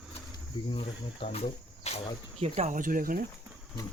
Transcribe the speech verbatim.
বিভিন্ন রকমের তাণ্ডব আওয়াজ কি একটা আওয়াজ হলো এখানে। হুম